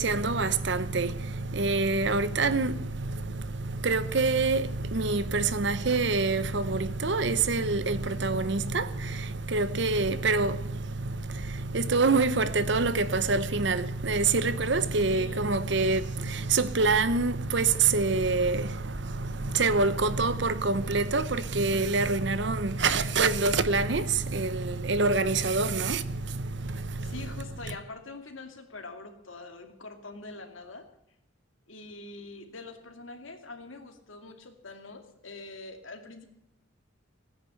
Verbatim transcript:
Deseando bastante. Eh, ahorita creo que mi personaje favorito es el, el protagonista. Creo que, pero estuvo muy fuerte todo lo que pasó al final. Eh, ¿sí recuerdas que como que su plan pues se, se volcó todo por completo porque le arruinaron pues los planes, el, el organizador, ¿no? Sí, justo, y aparte un final súper abrupto, un cortón de la nada. Y de los personajes, a mí me gustó mucho Thanos. Eh, al principio